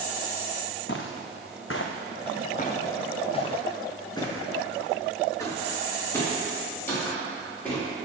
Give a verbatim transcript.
(no speech)